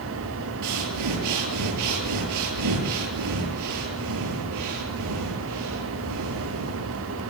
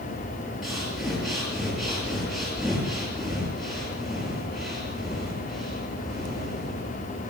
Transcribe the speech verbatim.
(no speech)